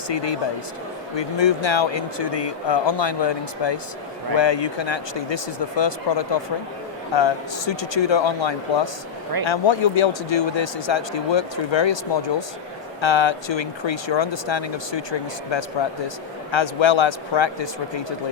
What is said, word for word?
C D based. We've moved now into the uh, online learning space, right, where you can actually, this is the first product offering, uh, SutuTutor Online Plus. Great. And what you'll be able to do with this is actually work through various modules uh, to increase your understanding of suturing best practice, as well as practice repeatedly.